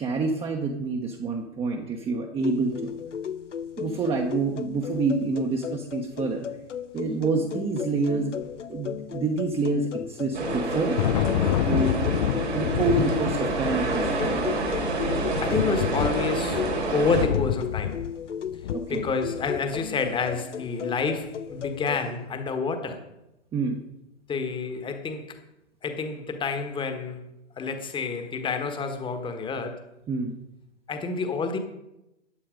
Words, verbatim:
clarify with me this one point if you are able to. Before I go, before we you know discuss things further, was these layers did these layers exist before or over the course of time? I think it was always over the course of time Okay. because, as, as you said, as the life began underwater, Hmm. the I think I think the time when uh, let's say the dinosaurs walked on the earth, Hmm. I think the all the